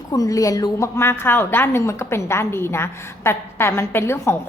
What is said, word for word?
คุณเรียนรู้มากๆเข้าด้านหนึ่งมันก็เป็นด้านดีนะแต่แต่มันเป็นเรื่องของ